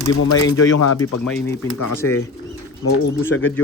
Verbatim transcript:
hindi mo may enjoy yung hobby pag mainipin ka kasi mauubos agad yung